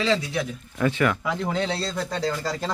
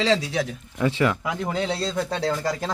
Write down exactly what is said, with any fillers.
ਲਿਆਂਦੀ ਜੀ ਅੱਜ। ਅੱਛਾ ਹਾਂਜੀ ਹੁਣੇ ਲਈਏ ਫਿਰ ਤੁਹਾਡੇ ਹੁਣ ਕਰਕੇ ਨਾ